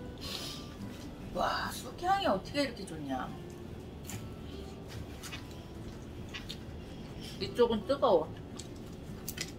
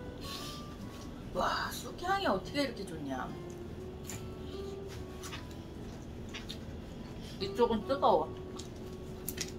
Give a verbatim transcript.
와, 쑥 향이 어떻게 이렇게 좋냐. 이쪽은 뜨거워.